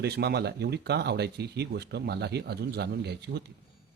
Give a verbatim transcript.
सुरेश मामाला एवढी का आवडायची ही गोष्ट मलाही अजून जाणून घ्यायची होती.